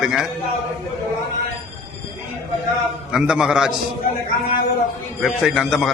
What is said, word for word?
Nanda Maharaj website Nanda Maharaj